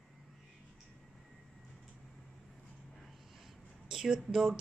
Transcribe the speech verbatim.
Cute dog.